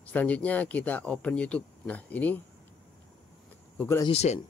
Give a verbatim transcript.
Selanjutnya kita open YouTube. Nah, ini Google Assistant.